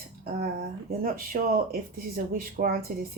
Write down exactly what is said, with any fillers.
Uh, you're not sure if this is a wish granted,